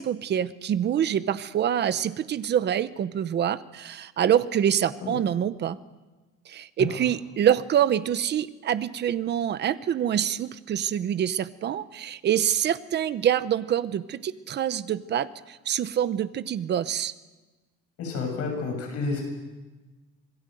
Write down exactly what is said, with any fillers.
paupières qui bougent et parfois ces petites oreilles qu'on peut voir, alors que les serpents n'en ont pas. Et puis, leur corps est aussi habituellement un peu moins souple que celui des serpents, et certains gardent encore de petites traces de pattes sous forme de petites bosses. C'est incroyable comment toutes les